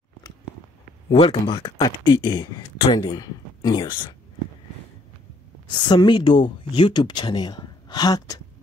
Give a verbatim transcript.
Welcome back at E A Trending News. Samidoh YouTube channel hacked